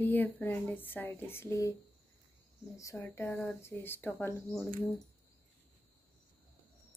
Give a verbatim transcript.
ये फ्रेंड इस साइड, इसलिए मैं स्वेटर और जी स्टॉल मोड़ी हूँ।